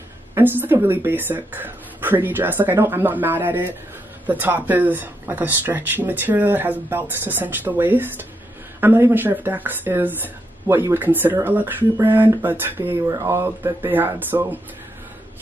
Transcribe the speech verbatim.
And it's just like a really basic, pretty dress. Like I don't, I'm not mad at it. The top is like a stretchy material. It has belts to cinch the waist. I'm not even sure if Dex is what you would consider a luxury brand, but they were all that they had. So